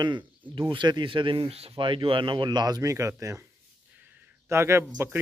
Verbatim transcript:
दूसरे तीसरे दिन सफाई जो है ना वो लाजमी करते हैं ताकि बकरी